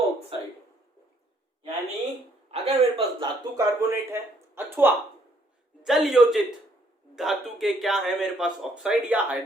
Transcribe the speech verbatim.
Oxide. यानी अगर मेरे पास धातु कार्बोनेट है अथवा जल योजित धातु के क्या है मेरे पास ऑक्साइड या